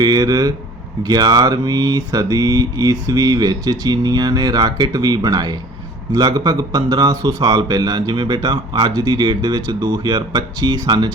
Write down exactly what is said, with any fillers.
ਫਿਰ ਗਿਆਰਵੀਂ ਸਦੀ ਈਸਵੀ ਵਿੱਚ ਚੀਨੀਆਂ ਨੇ ਰਾਕਟ ਵੀ ਬਣਾਏ ਲਗਭਗ ਪੰਦਰਾਂ ਸੌ ਸਾਲ ਪਹਿਲਾਂ। ਜਿਵੇਂ ਬੇਟਾ ਅੱਜ ਦੀ ਡੇਟ ਦੇ ਵਿੱਚ ਦੋ ਹਜ਼ਾਰ ਪੱਚੀ ਸੰਨ